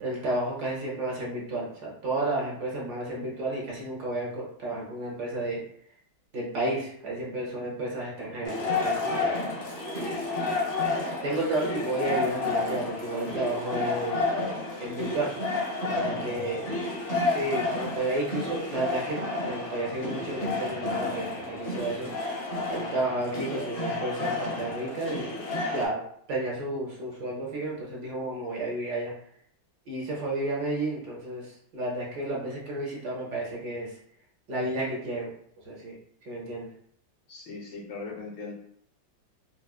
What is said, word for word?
el trabajo casi siempre va a ser virtual. O sea, todas las empresas van a ser virtuales y casi nunca voy a co- trabajar con una empresa de, del país. Casi siempre son empresas extranjeras. Tengo trabajo y voy a ir a la porque igual trabajo en, en virtual. Así que sí, cuando incluso la verdad que me parece mucho que se inició eso. Trabajaba aquí con una empresa en Costa Rica y ya tenía su, su sueldo fijo, entonces dijo, bueno, voy a vivir allá. Y se fue a vivir a Medellín, entonces la verdad es que las veces que lo he visitado me parece que es la vida que quiero. No sé si, si me entiendes. Sí, sí, claro que te entiendo.